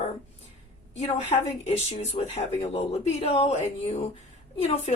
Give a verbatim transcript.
you know, having issues with having a low libido and you, you know, feel